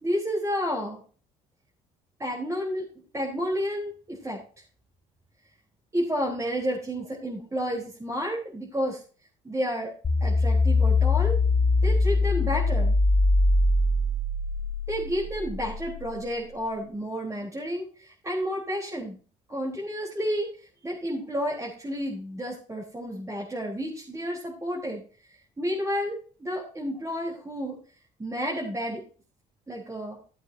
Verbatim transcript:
This is a Pygmalion effect. If a manager thinks an employee is smart because they are attractive or tall, they treat them better. They give them better project or more mentoring and more passion. Continuously, that employee actually thus performs better, which they are supported. Meanwhile, the employee who made a bad like a